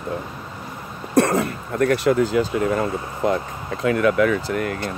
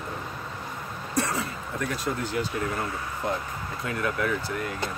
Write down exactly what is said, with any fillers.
But I think I showed this yesterday, but I don't give a fuck. I cleaned it up better today again.